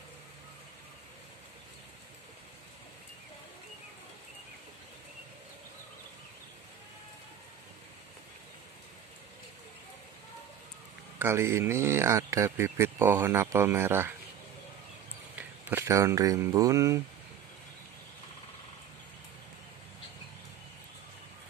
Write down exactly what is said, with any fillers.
Kali ini ada bibit pohon apel merah berdaun rimbun.